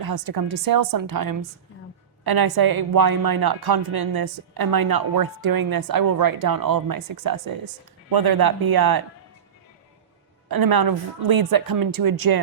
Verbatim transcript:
has to come to sales sometimes. Yeah. And I say, why am I not confident in this? Am I not worth doing this? I will write down all of my successes, whether that be at an amount of leads that come into a gym